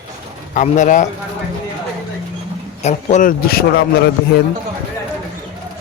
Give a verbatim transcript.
আপনারা এরপরের দৃশ্যটা আপনারা দেখেন।